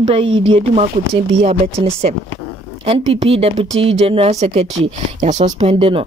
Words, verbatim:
Bay the Duma could be a better sem. N P P Deputy General Secretary, ya suspended no